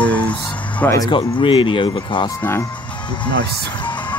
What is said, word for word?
Right, it's got really overcast now. Nice.